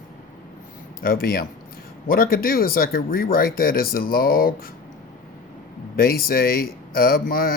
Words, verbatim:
of m. What I could do is I could rewrite that as the log base A of my